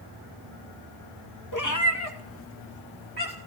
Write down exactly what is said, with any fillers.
(no speech)